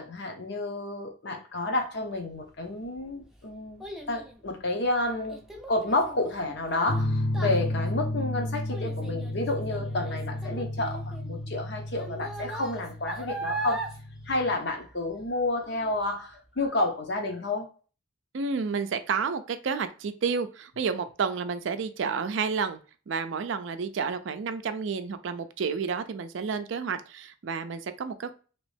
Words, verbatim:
Chẳng hạn như bạn có đặt cho mình một cái, ừm, ta một cái, ờm, cột mốc cụ thể nào đó về cái mức ngân sách chi tiêu của mình. Ví dụ như tuần này bạn sẽ đi chợ khoảng một triệu, hai triệu và bạn sẽ không làm quá cái việc đó không? Hay là bạn cứ mua theo, ơ, nhu cầu của gia đình thôi? Ừm, mình sẽ có một cái kế hoạch chi tiêu. Ví dụ một tuần là mình sẽ đi chợ hai lần và mỗi lần là đi chợ là khoảng năm trăm nghìn hoặc là một triệu gì đó thì mình sẽ lên kế hoạch và mình sẽ có một cái